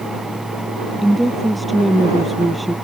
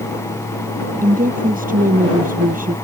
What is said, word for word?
India faced many resolutions.